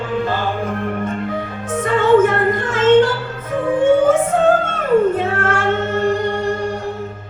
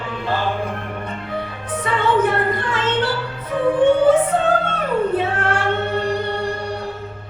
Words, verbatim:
受人係樂苦心人。